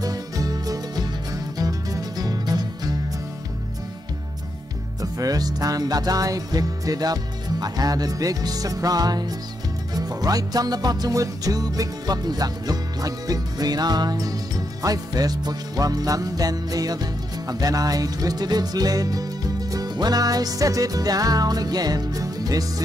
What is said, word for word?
The first time that I picked it up, I had a big surprise. For right on the bottom were two big buttons that looked like big green eyes. I first pushed one and then the other, and then I twisted its lid. When I set it down again, this